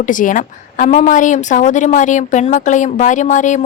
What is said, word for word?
ചെയ്യണം. അമ്മമാരെയും സഹോദരിമാരെയും പെൺമക്കളെയും ഭാര്യമാരെയും